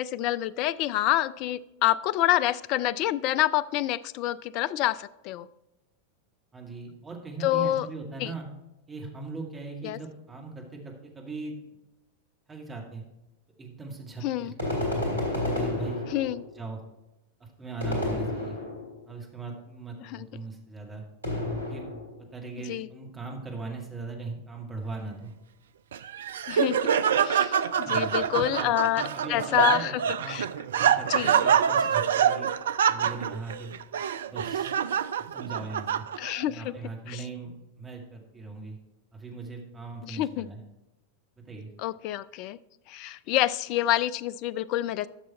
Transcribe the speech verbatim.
Signal मिलते हैं कि हाँ, कि आपको थोड़ा रेस्ट करना चाहिए, देन आप अपने नेक्स्ट वर्क की तरफ जा सकते हो। हाँ जी, और कहीं न तो कहीं ऐसा भी होता है जी, ना कि हम लोग क्या है कि यस। जब काम करते-करते कभी थक जाते हैं, तो एकदम से झपकी हुँ, लगती है कि अरे भाई हुँ। जाओ, अब तुम्हें आराम करना चाहिए। अब इसके बाद मत हाँ करो तुम जी। मुझसे ज़्यादा, क्योंकि पता लगे जी। तुम काम करवाने से ज़्यादा कहीं काम बढ़वा ना दो। जी, बिल्कुल अ, काफ़ी ऐसा ऐसा हुआ है जी। करते-करते एकदम से झपकी लगी, तो लोगों ने कहा कि बस अब तुम जाओ यहाँ से। फिर आपने कहा कि नहीं मैं करती रहूँगी, अभी मुझे काम फिनिश करना है। बताइए? Okay, okay. यस, ये वाली चीज़ भी बिल्कुल मेरे